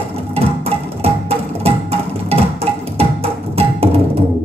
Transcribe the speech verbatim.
(no speech)